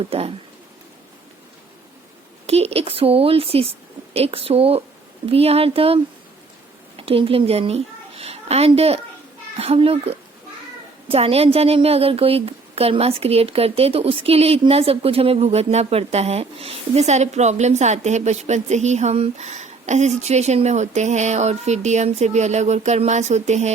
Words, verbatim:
होता है कि एक सोल एक so we are the twin flame journey and हम लोग जाने अनजाने में अगर कोई कर्मास क्रिएट करते हैं तो उसके लिए इतना सब कुछ हमें भुगतना पड़ता है, इतने सारे प्रॉब्लम्स आते हैं। बचपन से ही हम ऐसे सिचुएशन में होते हैं और फिर डीएम से भी अलग और कर्मास होते हैं।